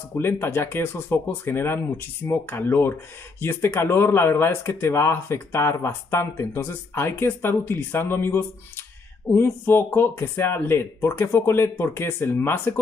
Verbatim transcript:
suculenta, ya que esos focos generan muchísimo calor y este calor la verdad es que te va a afectar bastante. Entonces hay que estar utilizando, amigos, un foco que sea L E D. ¿Por qué foco L E D? Porque es el más económico